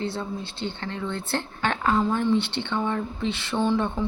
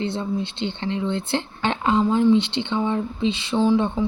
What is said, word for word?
Piece of মিষ্টি এখানে রয়েছে। আর আমার মিষ্টি খাওয়ার ভীষণ রকম